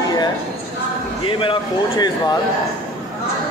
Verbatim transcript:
ये मेरा कोच है इस बार।